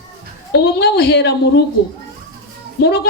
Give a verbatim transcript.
ubumwe buhera mu rugo mu rugo